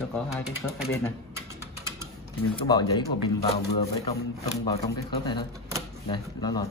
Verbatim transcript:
Nó có hai cái khớp hai bên này, mình cứ bỏ giấy của mình vào vừa với trong trong vào trong cái khớp này thôi. Đây, nó lọt